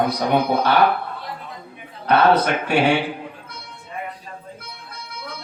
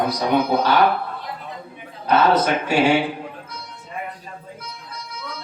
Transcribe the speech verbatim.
हम सबों को आप तार सकते हैं।